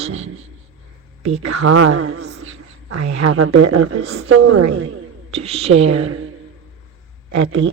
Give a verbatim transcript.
because I have a bit of a story to share. At the